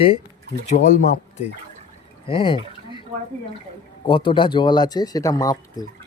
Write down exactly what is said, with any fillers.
জল মাপতে, হ্যাঁ কতটা জল আছে সেটা মাপতে।